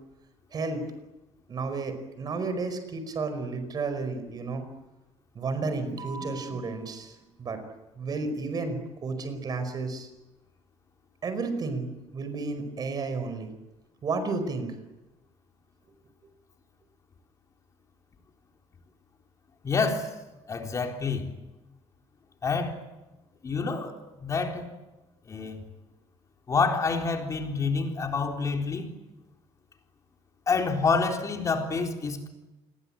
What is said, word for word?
Help. Now, nowadays, kids are literally, you know, wondering future students. But, well, even coaching classes, everything will be in A I only. What do you think? Yes, exactly. And you know that eh, what I have been reading about lately, and honestly, the pace is